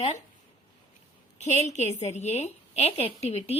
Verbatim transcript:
खेल के जरिए एक एक्टिविटी